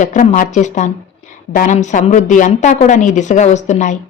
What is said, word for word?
చక్రం మార్చేస్తాను. ధనం, సమృద్ధి అంతా కూడా నీ దిశగా వస్తున్నాయి.